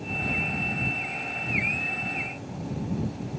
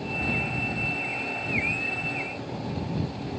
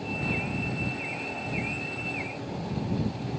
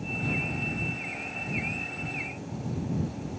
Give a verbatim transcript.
(no speech)